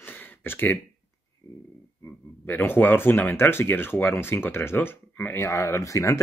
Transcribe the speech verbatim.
Es que era un jugador fundamental si quieres jugar un cinco tres dos. Alucinante.